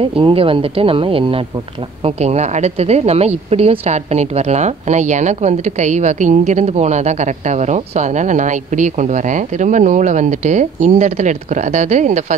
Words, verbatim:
இங்கே வந்துட்டு நம்ம என் நாட் போட்டுக்கலாம். ஓகேங்களா? அடுத்தது நம்ம இப்படியும் ஸ்டார்ட் பண்ணிட்டு வரலாம். ஆனால் எனக்கு வந்துட்டு கை வாக்கு இங்கிருந்து போனால் தான் கரெக்டாக வரும். ஸோ அதனால் நான் இப்படியே கொண்டு வரேன். திரும்ப நூலை வந்துட்டு இந்த இடத்துல எடுத்துக்கிறோம். அதாவது இந்த